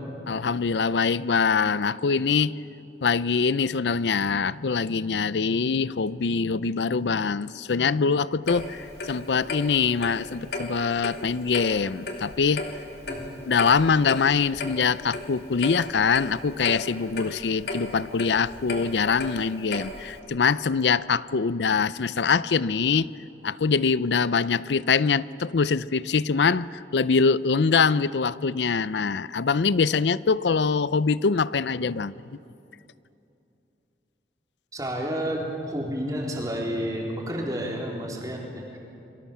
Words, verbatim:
Alhamdulillah baik Bang. Aku ini lagi ini sebenarnya, aku lagi nyari hobi-hobi baru Bang. Soalnya dulu aku tuh sempet ini, mak sempet sempet main game, tapi udah lama nggak main semenjak aku kuliah kan. Aku kayak sibuk ngurusin kehidupan kuliah aku, jarang main game. Cuman semenjak aku udah semester akhir nih, aku jadi udah banyak free time-nya, tetap ngurusin skripsi cuman lebih lenggang gitu waktunya. Nah, abang nih biasanya tuh kalau hobi tuh ngapain aja bang? Saya hobinya selain bekerja ya Mas Rian.